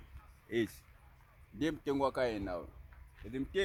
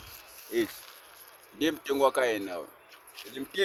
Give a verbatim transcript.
Yes. Ndiye mtengo wa kae nao. Ndiye